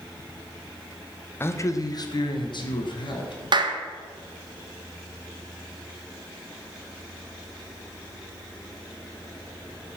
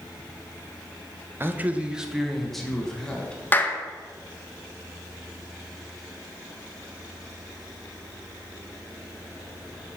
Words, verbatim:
After the experience you have had,